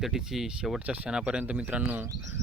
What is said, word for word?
शर्यतीची शेवटच्या क्षणापर्यंत मित्रांनो